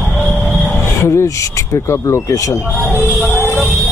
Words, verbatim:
Reached pickup location.